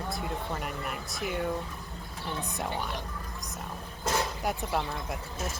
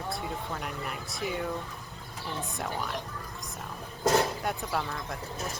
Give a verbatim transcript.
two to four ninety-nine too, and so on. So that's a bummer, but we'll